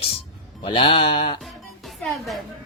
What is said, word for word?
Wala. Seven.